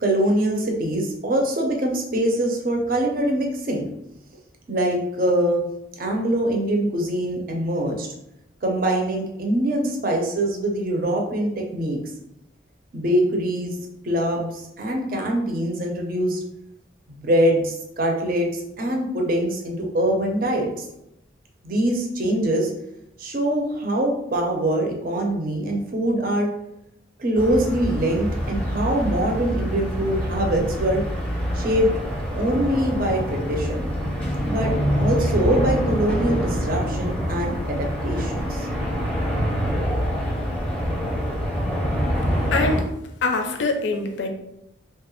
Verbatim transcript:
Colonial cities also become spaces for culinary mixing, like uh, Anglo Indian cuisine emerged, combining Indian spices with European techniques. Bakeries, clubs, and canteens introduced breads, cutlets, and puddings into urban diets. These changes show how power, economy, and food are closely linked and how modern Indian food habits were shaped only by tradition but also by colonial disruption and adaptations. And after independence,